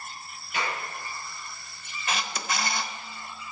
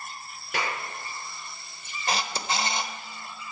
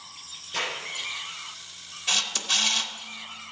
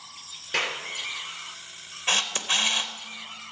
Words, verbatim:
(no speech)